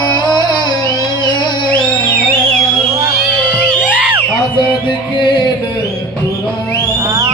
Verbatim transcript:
आजाद केलं तुला